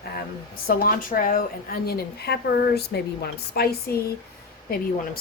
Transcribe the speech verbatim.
um, cilantro and onion and peppers. Maybe you want them spicy. Maybe you want them